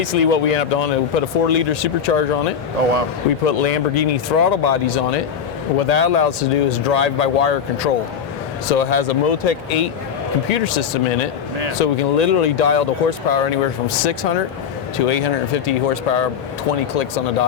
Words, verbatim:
Basically what we end up doing is we put a four liter supercharger on it. Oh wow. We put Lamborghini throttle bodies on it. What that allows us to do is drive by wire control. So it has a Motec eight computer system in it. Man. So we can literally dial the horsepower anywhere from six hundred to eight hundred fifty horsepower, twenty clicks on the dial.